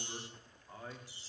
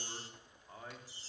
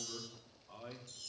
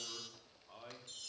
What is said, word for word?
I